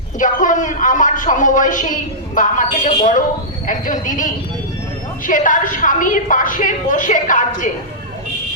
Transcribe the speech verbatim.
যখন আমার সমবয়সী বা আমার থেকে বড় একজন দিদি, সে তার স্বামীর পাশে বসে কাঁদছে,